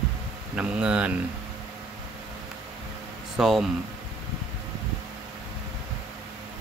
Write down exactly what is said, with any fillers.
น้ำเงินส้ม